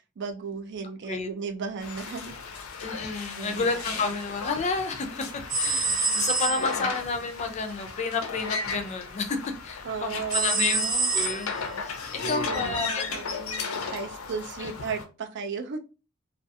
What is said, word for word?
Baguhin kaya Okey. yung iba ano. Mm, nagulat lang kami na parang, "Hala!" Gusto pa naman sana namin mag-ano, prenup-prenup gano'n. Oo. Pangit pa naman yung school. Ikaw ba? High school sweetheart pa kayo.